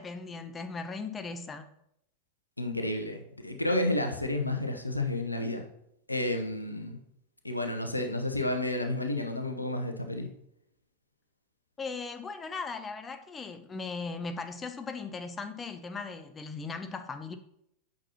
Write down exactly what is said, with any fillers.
pendientes, me reinteresa. Increíble. Creo que es de las series más graciosas que vi en la vida. Em, y bueno, no sé, no sé si va en medio de la misma línea. Contame un poco más de esta peli. Eh, bueno, nada, la verdad que me, me pareció súper interesante el tema de, de las dinámicas familiares